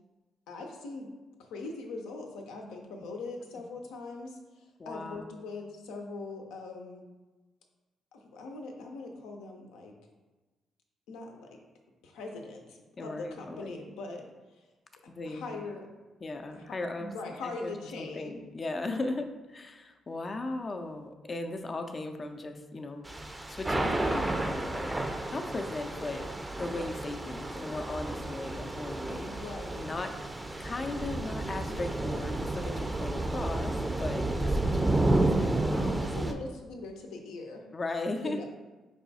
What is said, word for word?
I've seen crazy results. Like, I've been promoted several times. I've worked Wow. with several, um, I wouldn't I wouldn't call them, like, not like presidents Yeah, of the right, or like company, but the higher yeah, higher ups, right, higher executives the or something. chain. Yeah. Wow. And this all came from just, you know, switching to not president, but the way you say things, a more honest way, a whole way. Right. Not kind of not as straightforward, you still get your point across, but just switching things. It's a little sweeter to the ear, you Right. know?